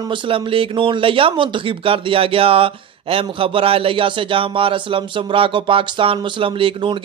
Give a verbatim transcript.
मुस्लिम league नून लिया मुंतखब कर दिया गया। अहम खबर है लिया से, जहां मार असलम समरा को पाकिस्तान मुस्लिम लीग नून